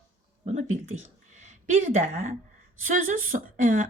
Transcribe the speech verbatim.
Bunu bildik. Bir də sözün